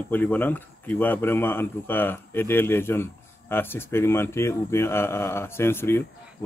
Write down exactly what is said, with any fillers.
polyvalente qui va vraiment en tout cas aider les jeunes à s'expérimenter ou bien à, à, à s'inscrire